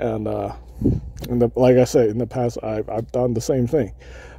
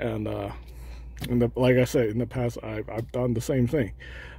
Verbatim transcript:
And uh, in the, like I said, in the past, I've, I've done the same thing.